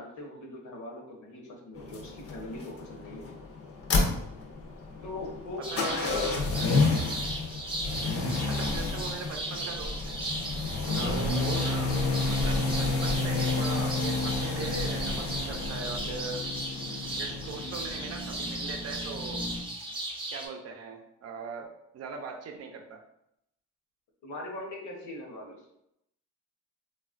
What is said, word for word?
जानते हो कि जो घर वालों को नहीं पसंद होगी उसकी फैमिली को पसंद नहीं होगी। तो वो मेरे बचपन का दोस्त है, वो ना बचपन से ही बड़ा ये मस्ती रहना पसंद करता है। और फिर जब दोस्तों में ना कभी मिल लेता है तो क्या बोलते हैं, ज़्यादा बातचीत नहीं करता। तुम्हारी बॉन्डिंग कैसी है घर वालों से?